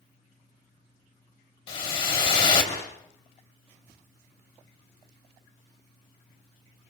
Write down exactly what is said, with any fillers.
(no speech)